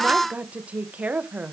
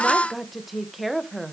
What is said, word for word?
I've got to take care of her.